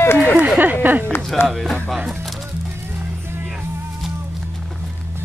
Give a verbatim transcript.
Good job, man. Not bad.